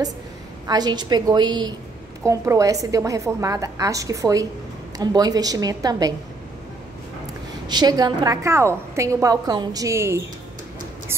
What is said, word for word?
A gente pegou e comprou essa e deu uma reformada. Acho que foi um bom investimento também. Chegando pra cá, ó, tem o balcão de